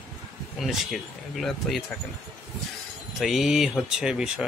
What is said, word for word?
উনিশ কেজি, এগুলো তো ই থাকে না। তো এই হচ্ছে বিষয়।